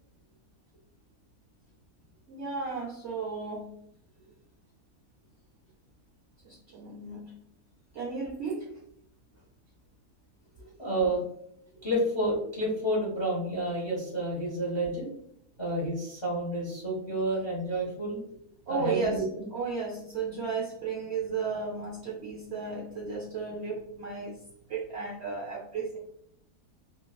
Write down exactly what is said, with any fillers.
Yeah, so just a minute. Can you repeat? Uh, Clifford, Clifford Brown, yeah, yes, uh, he's a legend. Uh, his sound is so pure and joyful. Uh, Oh have you yes, listened? oh yes. So Joy Spring is a masterpiece. Uh, it's uh, just uh, lift my spirit and uh, everything.